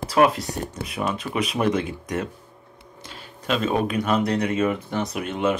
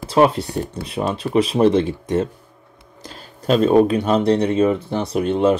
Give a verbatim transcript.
tuhaf hissettim şu an. Çok hoşuma da gitti. Tabii o gün Hande Yener'i gördükten sonra yıllar